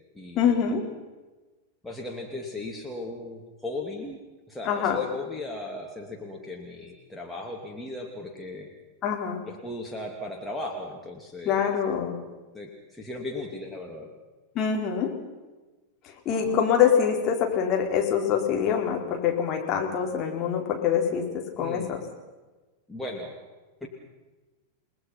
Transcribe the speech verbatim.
Y Ujú. básicamente se hizo un hobby, o sea, pasó de Ajá. hobby a hacerse como que mi trabajo, mi vida, porque los Ajá. pude usar para trabajo, entonces Claro. se se hicieron bien útiles, la verdad. Ujú. ¿Y cómo decidiste aprender esos dos idiomas? Porque como hay tantos en el mundo, ¿por qué decidiste con Mm, esos? bueno,